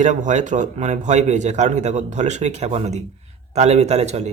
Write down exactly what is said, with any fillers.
এরা ভয়ে মানে ভয় পেয়ে যায়, কারণ কি দেখো ধলেশ্বরী খ্যাপা নদী তালে বেতালে চলে,